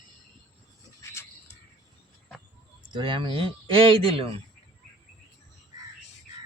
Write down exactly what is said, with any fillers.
তোরে আমি এই দিলুম।